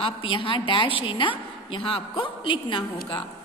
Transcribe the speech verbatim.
आप यहाँ डैश है ना, यहाँ आपको लिखना होगा।